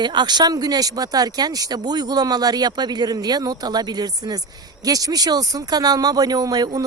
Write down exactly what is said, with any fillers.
Akşam güneş batarken işte bu uygulamaları yapabilirim diye not alabilirsiniz. Geçmiş olsun, kanalıma abone olmayı unutmayın.